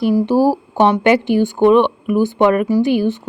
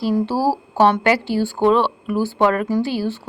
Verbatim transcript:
কিন্তু compact use করো, loose powder কিন্তু ইউজ